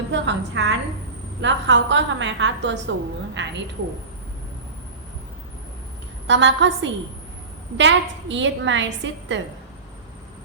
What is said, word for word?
เพื่อนของฉันแล้วเขาก็ทำไมคะตัวสูงอ่านี่ถูกต่อมาข้อสี่ That is my sister